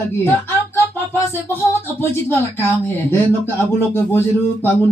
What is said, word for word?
तो आपका पापा से बहुत अपोजिट वाला काम है।